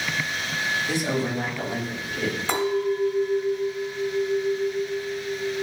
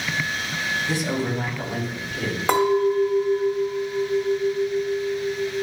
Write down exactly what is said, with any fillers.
It's over now. I don't like it.